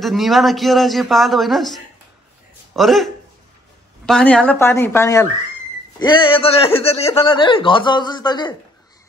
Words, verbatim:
निभाना के रहा है पाल भइनस् अरे पानी हाल पानी पानी हाल ए यता यता यता घर चलाउँछ तैले